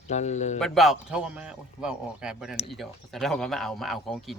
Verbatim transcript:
นั่นเลยมันบอกโทรมาโอ๊ยเว้าออกแกบ่ได้อีดอกแต่เราก็มาเอามาเอาของกิน